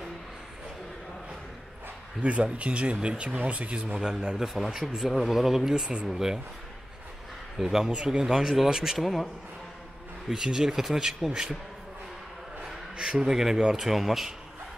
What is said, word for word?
Güzel, ikinci elde iki bin on sekiz modellerde falan çok güzel arabalar alabiliyorsunuz burada ya. Ben Volkswagen'e daha önce dolaşmıştım ama bu ikinci el katına çıkmamıştım. Şurada gene bir Arteon var.